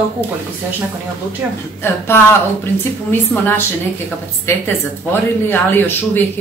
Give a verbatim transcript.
Ukoliko se još neko nije odlučio? Pa u principu mi smo naše neke kapacitete zatvorili, ali još uvijek